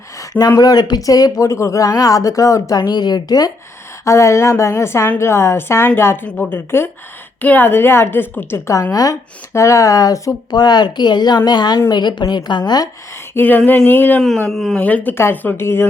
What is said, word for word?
நம்மளோட பிக்சரே போட்டு கொடுக்குறாங்க. அதுக்கெல்லாம் ஒரு தனி ரேட்டு. அதெல்லாம் பாருங்கள் சாண்ட் சாண்ட் ஆர்ட்னு போட்டிருக்கு. கீழே அதுலேயே அட்ரஸ் கொடுத்துருக்காங்க. நல்லா சூப்பராக இருக்குது. எல்லாமே ஹேண்ட்மேடே பண்ணியிருக்காங்க. இது வந்து நீலம் ஹெல்த் கேர் சொல்லிட்டு இது